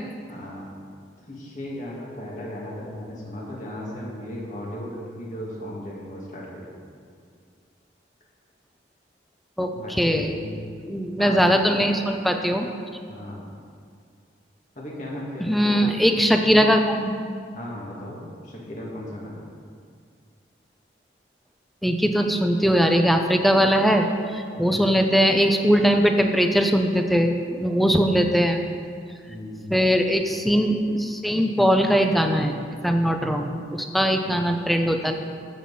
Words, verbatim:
ये गाना पहला गाना जब मैंने सुना तो जहाँ से मेरी हॉलीवुड की जो सॉन्ग जर्नी वो स्टार्ट हुई। ओके। हाँ, मैं ज़्यादा तो नहीं सुन पाती हूँ। हाँ, अभी क्या है ना कि हम्म, अभी एक शकीरा का गाना। हाँ, बताओ शकीरा कौन सा गाना? एक ही तो सुनती हूँ यार, एक अफ्रीका वाला है, वो सुन लेते हैं। एक स्कूल टाइम पे टेम्परेचर सुनते थे, वो सुन लेते हैं। हम्म, फिर एक सीन सेंट पॉल का एक गाना है, if I am not wrong, उसका एक गाना ट्रेंड होता है।